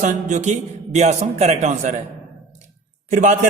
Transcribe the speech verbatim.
जो कि B option correct answer है। फिर बात करें